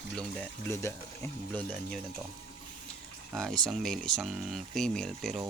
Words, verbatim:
blue da, blue da, eh, blue da nyo na to. Uh, isang male, isang female, pero